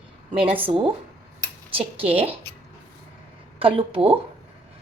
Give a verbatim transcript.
ಮೆಣಸು, ಚಕ್ಕೆ, ಕಲ್ಲುಪ್ಪು,